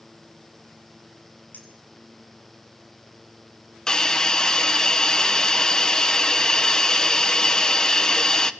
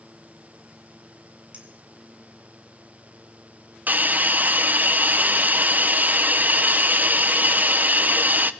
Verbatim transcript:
(no speech)